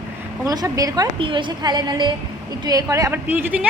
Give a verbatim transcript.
ওগুলো সব বের করে, পিউ এসে খেলে, নাহলে একটু এ করে। আবার পিউ যদি না